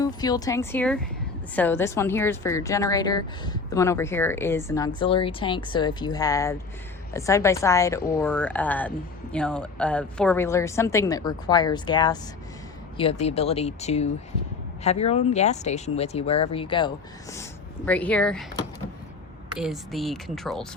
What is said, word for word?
fuel tanks here. So this one here is for your generator. The one over here is an auxiliary tank. So if you have a side-by-side or, um, you know, a four-wheeler, something that requires gas, you have the ability to have your own gas station with you wherever you go. Right here is the controls